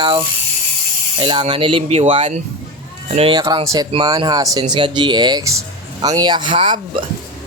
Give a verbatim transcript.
Kailangan nilimbiwan. Ano niya crankset man, Hasens nga G X. Ang yahab